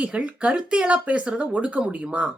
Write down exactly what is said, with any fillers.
கருத்தியலா பேசுறத ஒடுக்க முடியுமா?